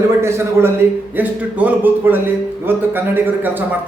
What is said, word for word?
Railway ಸ್ಟೇಷನ್ಗಳಲ್ಲಿ ಎಷ್ಟು toll ಬೂತ್ಗಳಲ್ಲಿ ಇವತ್ತು ಕನ್ನಡಿಗರು ಕೆಲಸ ಮಾಡ್ತಾರೆ.